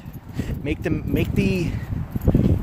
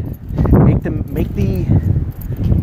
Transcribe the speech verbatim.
Make them make the